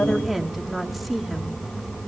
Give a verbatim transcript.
other end did not see him.